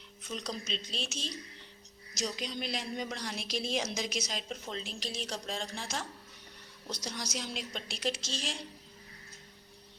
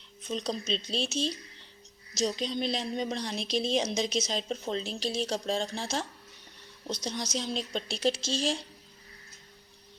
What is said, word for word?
Full completely थी, जो कि हमें लेंथ में बढ़ाने के लिए अंदर के साइड पर फोल्डिंग के लिए कपड़ा रखना था। उस तरह से हमने एक पट्टी कट की है।